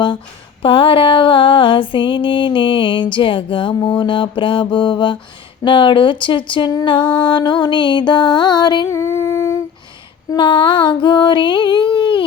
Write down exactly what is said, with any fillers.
పరవాసిని నే జగమున ప్రభువ నడుచుచున్నాను నీ దారిన్ నా గురి